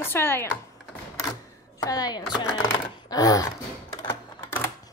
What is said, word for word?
Let's try that again. Try that again. Try that again. Ugh.